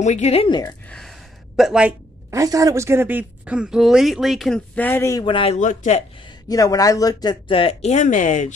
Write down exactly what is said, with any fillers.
when we get in there. But like, I thought it was going to be completely confetti when I looked at, you know, when I looked at the image.